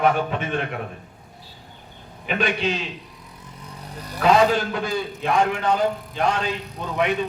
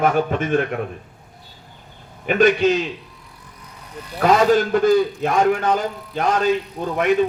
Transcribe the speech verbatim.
பதிந்திருக்கிறது. இன்றைக்கு காதல் என்பது யார் வேணாலும் யாரை ஒரு வயது